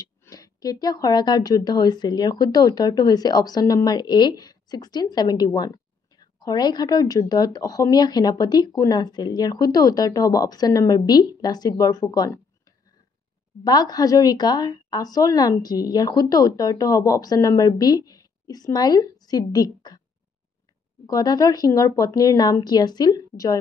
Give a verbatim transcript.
কেতিয়া খৰাকাৰ যুদ্ধ হৈছিল? ইয়াৰ শুদ্ধ উত্তৰটো হৈছে অপশ্যন নম্বৰ এ ছিক্সটিন ছেভেণ্টি ওৱান। শৰাইঘাটৰ যুদ্ধত অসমীয়া সেনাপতি কোন আছিল? ইয়াৰ শুদ্ধ উত্তৰটো হ'ব option number B Lachit Borphukan. বাঘ হাজৰিকাৰ আচল নাম কি? ইয়াৰ শুদ্ধ উত্তৰটো হ'ব option number B Ismail Siddique. Gadadhar সিংহৰ পত্নীৰ নাম কি আছিল? জয়